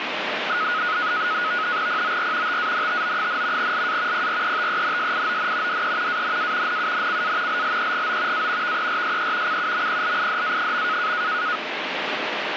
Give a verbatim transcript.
(no speech)